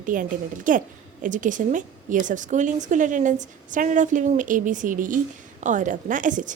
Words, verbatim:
T antenatal care, education में years of schooling, school attendance, standard of living में A B C D E और अपना S H.